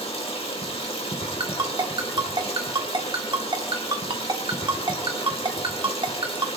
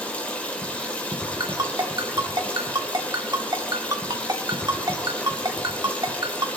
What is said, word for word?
(no speech)